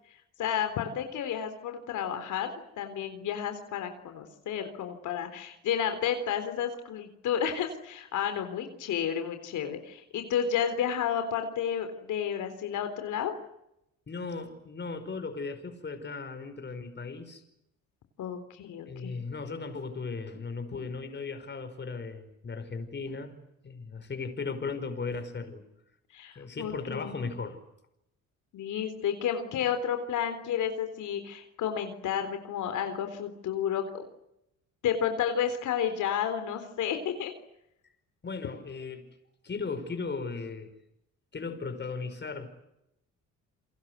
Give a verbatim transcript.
O sea, aparte de que viajas por trabajar, también viajas para conocer, como para llenarte de todas esas culturas. Ah, no, muy chévere, muy chévere. ¿Y tú ya has viajado aparte de Brasil a otro lado? No, no, todo lo que viajé fue acá dentro de mi país. Ok, ok. Eh, no, yo tampoco tuve, no, no pude, no, no he viajado fuera de, de Argentina, eh, así que espero pronto poder hacerlo. Eh, Si es por Ok. trabajo, mejor. Listo. ¿Y qué, qué otro plan quieres así comentarme como algo a futuro? De pronto algo descabellado, no sé. Bueno, eh, quiero, quiero, eh, quiero protagonizar